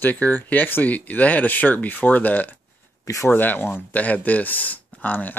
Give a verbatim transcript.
sticker. He actually, they had a shirt before that, before that one that had this on it.